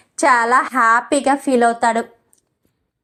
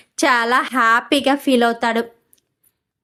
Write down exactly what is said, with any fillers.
చాలా హ్యాపీగా ఫీల్ అవుతాడు.